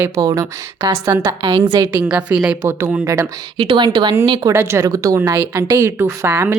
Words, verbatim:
అయిపోవడం, కాస్తంత యాంగ్జైటీగా ఫీల్ అయిపోతూ ఉండడం, ఇటువంటివన్నీ కూడా జరుగుతూ ఉన్నాయి. అంటే ఇటు ఫ్యామిలీ